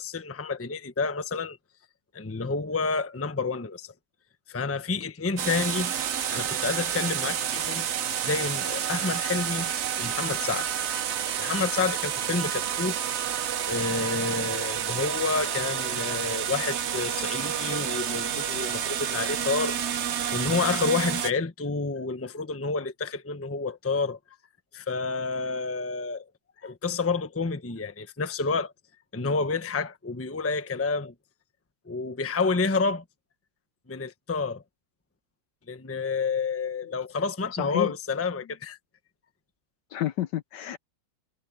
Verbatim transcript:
ممثل محمد هنيدي ده مثلا اللي هو نمبر واحد مثلا. فانا في اتنين تاني انا كنت عايز اتكلم معاك فيهم زي احمد حلمي ومحمد سعد. محمد سعد كان في فيلم كتكوت اللي هو كان واحد صعيدي والمفروض ان عليه طار وان هو اخر واحد في عيلته والمفروض ان هو اللي اتاخد منه هو الطار. ف القصه برضو كوميدي يعني في نفس الوقت ان هو بيضحك وبيقول اي كلام وبيحاول يهرب من الطار لان لو خلاص مات هو بالسلامه كده.